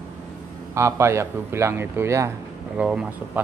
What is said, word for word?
apa ya aku bilang itu ya, kalau masuk pas